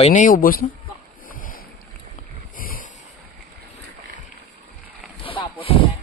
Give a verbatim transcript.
Ini ubos na. Tapos